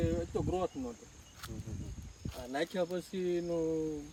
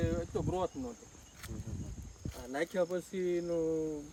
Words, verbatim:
એટલો ગ્રોથ નહોતો. નાખ્યા પછીનું